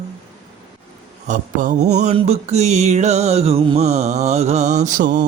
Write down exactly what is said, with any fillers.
அப்பாவும் அன்புக்கு ஈடாகுமா ஆகாசம்?